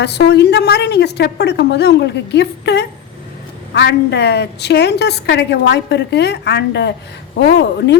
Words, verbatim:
So இந்த மாதிரி நீங்கள் ஸ்டெப் எடுக்கும்போது உங்களுக்கு கிஃப்ட்டு அண்டு சேஞ்சஸ் கிடைக்க வாய்ப்பு இருக்குது. அண்டு ஓ நீ